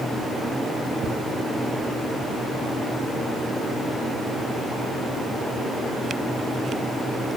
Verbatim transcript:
(no speech)